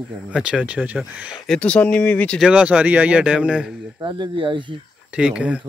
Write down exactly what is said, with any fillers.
अच्छा अच्छा अच्छा। ये तो सानी भी विच जगह सारी आई है डैम ने? पहले भी आई थी। ठीक है।